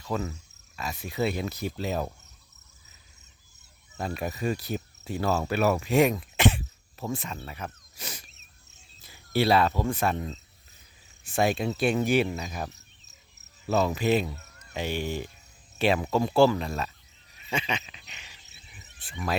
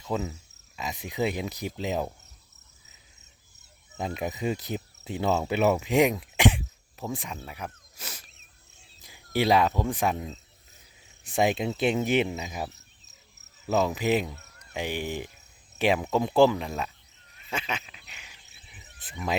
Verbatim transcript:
คนอาจสิเคยเห็นคลิปแล้วนั่นก็คือคลิปที่น้องไปร้องเพลง ผมสั่นนะครับอีหลาผมสั่นใส่กางเกงยีนนะครับร้องเพลงไอ้แก้มก้มๆนั่นล่ะ สมัย